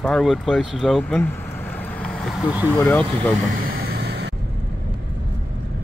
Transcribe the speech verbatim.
Firewood place is open. Let's go see what else is open.